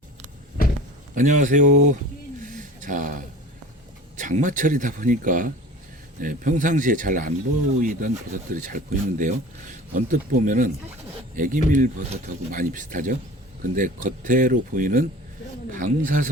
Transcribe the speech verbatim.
안녕하세요. 자, 장마철이다 보니까 예, 평상시에 잘 안 보이던 버섯들이 잘 보이는데요. 언뜻 보면은 애기밀 버섯하고 많이 비슷하죠. 근데 겉으로 보이는 방사선